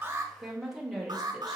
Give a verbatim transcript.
Grandmother noticed that